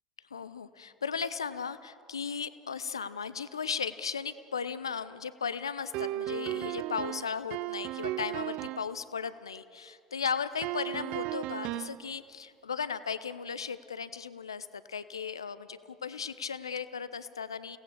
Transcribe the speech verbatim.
हो, हो. बरं मला एक सांगा, की अ, सामाजिक व शैक्षणिक परिमा म्हणजे परिणाम असतात, म्हणजे हे जे पावसाळा होत नाही किंवा टायमावरती पाऊस पडत नाही, तर यावर काही परिणाम होतो का? जसं की बघा ना, काही-काही मुलं शेतकऱ्यांची जी मुलं असतात, काही-काही अ, म्हणजे खूप असे शिक्षण वगैरे करत असतात आणि